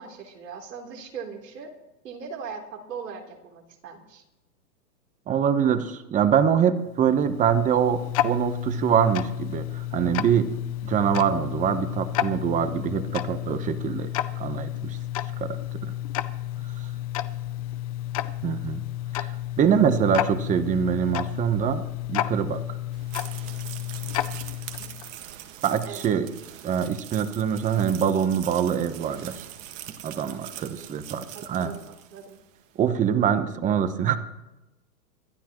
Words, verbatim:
şaşırıyor. Aslında dış görünüşü filmde de bayağı tatlı olarak yapılmak istenmiş. Olabilir. Ya ben o hep böyle bende o on-off tuşu varmış gibi. Hani bir canavar modu var, bir tatlı modu var gibi hep kafamda o şekilde anlayetmiş karakteri. Hı hı. Benim mesela çok sevdiğim bir animasyon da Yukarı Bak. Belki şey, e, ismini hatırlamıyorsam hani balonlu bağlı ev var ya. Adam var, karısı vefat etti. O film ben ona da sinir.